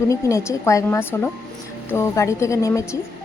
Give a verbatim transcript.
টুনি কিনেছি, কয়েক মাস হলো। তো গাড়ি থেকে নেমেছি,